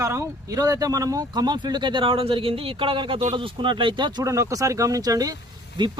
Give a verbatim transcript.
ఈరోజు అయితే మనము ఖమ్మం ఫీల్డ్కి అయితే రావడం జరిగింది. ఇక్కడ కనుక తోట చూసుకున్నట్లయితే చూడండి, ఒక్కసారి గమనించండి.